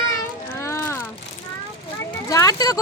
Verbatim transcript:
జాగ్రత్తగా